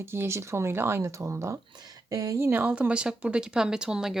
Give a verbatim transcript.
Yeşil tonuyla aynı tonda. Ee, yine altın başak buradaki pembe tonuna göre